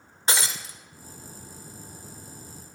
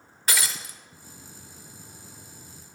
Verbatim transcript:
(no speech)